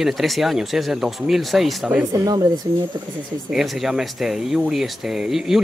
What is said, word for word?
Tiene trece años, es del dos mil seis también. ¿Cuál es el nombre de su nieto que se suicidó? Él se llama este, Yuri, este, Yuri.